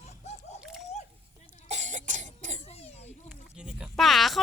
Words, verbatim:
ป่าเขา